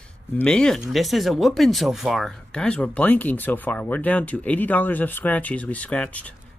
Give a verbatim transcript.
Man, this is a whooping so far. Guys, we're blanking so far. We're down to eighty dollars of scratchies. We scratched